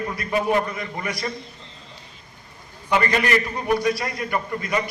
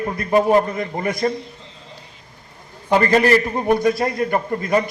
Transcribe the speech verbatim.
প্রদীপবাবু আপনাদের বলেছেন। আমি খালি এটুকু বলতে চাই যে ডক্টর বিধান